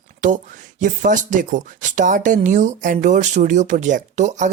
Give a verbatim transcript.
तो ये फर्स्ट देखो, start a new Android studio project. तो अगर